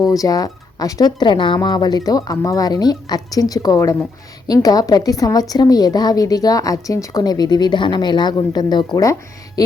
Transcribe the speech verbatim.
పూజ అష్టోత్తర నామావళితో అమ్మవారిని అర్చించుకోవడము. ఇంకా ప్రతి సంవత్సరం యథావిధిగా అర్చించుకునే విధి విధానం ఎలాగుంటుందో కూడా